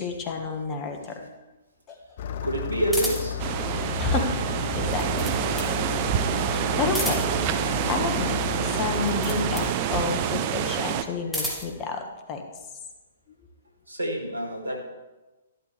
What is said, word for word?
your channel narrator. Would it be Elise? Exactly. But okay, I have some U F O footage actually makes me doubt things. Same, uh, that